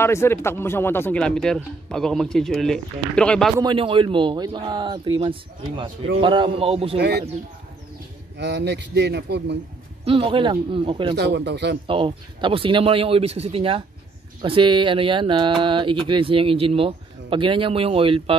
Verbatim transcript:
Pare sir, ipatak mo siyang one thousand kilometer bago ka mag-change ulit. Pero kay bago man yung oil mo, kahit mga three months. three months. Para maubos yung kahit, uh, next day na po mag mm, okay lang. Mm, okay lang po. one thousand. Oo. Tapos tingnan mo lang yung oil viscosity niya. Kasi ano yan, uh, i-cleanse niya yung engine mo. Pag ginanyan mo yung oil,